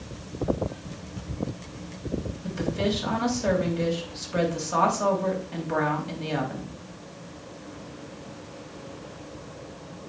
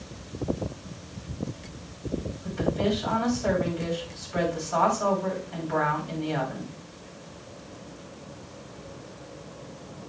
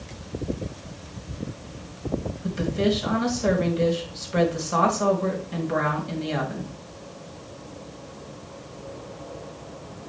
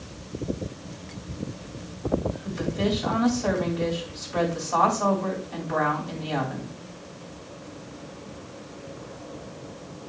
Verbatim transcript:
Put the fish on a serving dish, spread the sauce over it, and brown in the oven.